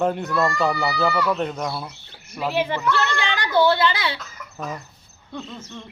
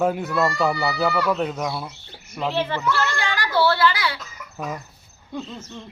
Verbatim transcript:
ਨਹੀਂ ਸਲਾਮ ਤਾਂ ਲੱਗ ਗਿਆ ਪਤਾ ਦਿਖਦਾ ਹੁਣ ਲੱਗ ਗਿਆ ਦੋ ਜੜਾ ਹੈ ਹਾਂ